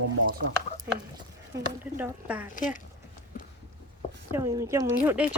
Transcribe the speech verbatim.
mò sao? Ừ, nó đến đó tả thế. Cho mình cho mình hiệu đây.